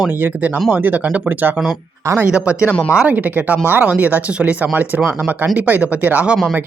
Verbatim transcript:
ஒன்று இருக்குது, நம்ம வந்து இதை கண்டுபிடிச்சாகணும். ஆனால் இதை பற்றி நம்ம மாறன் கிட்ட கேட்டால் மாறன் வந்து ஏதாச்சும் சொல்லி சமாளிச்சிருவான். நம்ம கண்டிப்பாக இதை பற்றி ராகவ மாமா